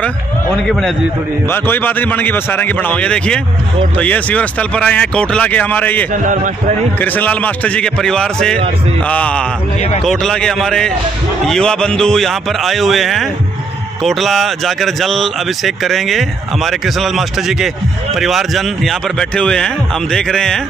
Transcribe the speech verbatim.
उनकी बना दी थोड़ी, बस कोई बात नहीं, बन गई, बस सारे की बनाओगे। देखिए तो ये शिविर स्थल पर आए हैं कोटला के हमारे ये कृष्णलाल मास्टर जी के परिवार से, हाँ कोटला के हमारे युवा बंधु यहाँ पर आए हुए हैं। कोटला जाकर जल अभिषेक करेंगे। हमारे कृष्णलाल मास्टर जी के परिवारजन यहाँ पर बैठे हुए हैं, हम देख रहे हैं।